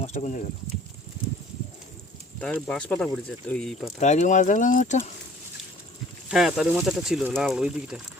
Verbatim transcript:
মাছটা কোন জায়গায় গেল? তার বাঁশ পাতা পড়েছে ওই পাতা। তারি মাছ দেখলাম একটা। হ্যাঁ তারি মাছটা ছিল লাল ওই দিকটা।